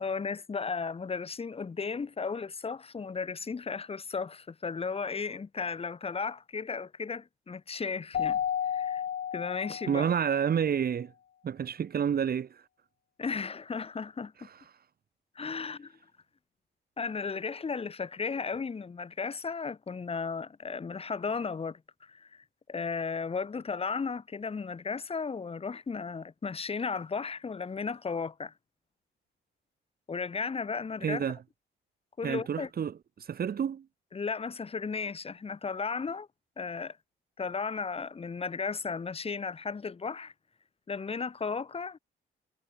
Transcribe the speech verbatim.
هو ناس بقى مدرسين قدام في أول الصف ومدرسين في آخر الصف، فاللي هو إيه، أنت لو طلعت كده أو كده متشاف يعني، تبقى ماشي ما انا بقى. على ايامي ما كانش فيه الكلام ده ليه. أنا الرحلة اللي فاكراها قوي من المدرسة كنا آه، من الحضانة برضو. آه، برضو طلعنا كده من المدرسة ورحنا اتمشينا على البحر ولمينا قواقع ورجعنا بقى ايه المدرسة. ده؟ كل يعني انتوا واحد. رحتوا سافرتوا؟ لا ما سافرناش، احنا طلعنا. آه، طلعنا من المدرسة مشينا لحد البحر، لمينا قواقع